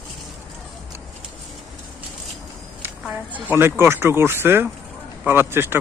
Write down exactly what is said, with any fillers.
অনেক কষ্ট করছে, পারার চেষ্টা